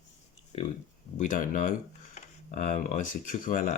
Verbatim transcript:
it, we don't know. Um, obviously, Cucurella